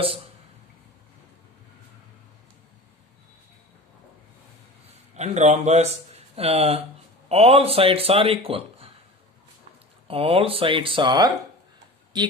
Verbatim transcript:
Uh, and rhombus, uh, all sides are equal. All sides are equal.